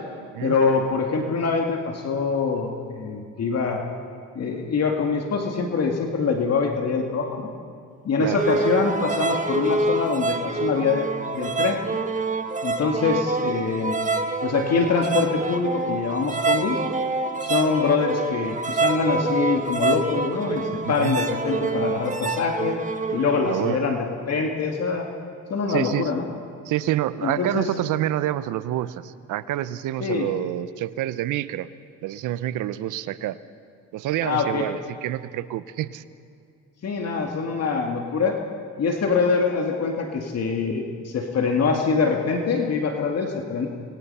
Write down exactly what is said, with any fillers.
Pero, por ejemplo, una vez me pasó eh, que iba, eh, iba con mi esposa, siempre, siempre la llevaba y traía el trabajo, ¿no? Y en esa ocasión pasamos por una zona donde es una vía del de tren. Entonces, eh, pues aquí el transporte público que llamamos combi son brothers que pues andan así como locos, ¿no? Y se paran de repente para agarrar pasaje y luego la aceleran de repente, o sea, son una sí, locura, sí. ¿no? Sí, sí, no. Entonces, acá nosotros también odiamos a los buses. Acá les decimos sí. a los choferes de micro. Les decimos micro a los buses acá. Los odiamos ah, igual, así que no te preocupes. Sí, nada, son una locura. Y este brother, me das de cuenta que se, se frenó así de repente. Yo iba atrás de él, se frenó.